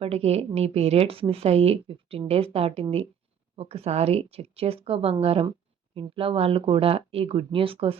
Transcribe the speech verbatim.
ఇప్పటికే నీ periods miss అయ్యి ఫిఫ్టీన్ డేస్ దాటింది. ఒకసారి చెక్ చేసుకో బంగారం. ఇంట్లో వాళ్ళు కూడా ఈ గుడ్ న్యూస్ కోసం